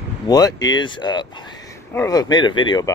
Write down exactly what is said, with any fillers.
What is up? I don't know if I've made a video about